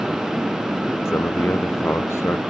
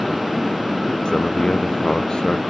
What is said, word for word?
Some of the other cars start